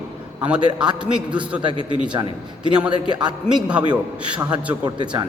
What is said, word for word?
আমাদের আত্মিক দুস্থতাকে তিনি জানেন। তিনি আমাদেরকে আত্মিকভাবেও সাহায্য করতে চান।